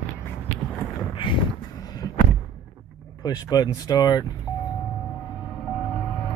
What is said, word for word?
Push button start.